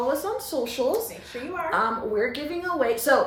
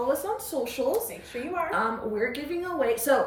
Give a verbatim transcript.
Follow us on socials. Make sure you are. Um, we're giving away, so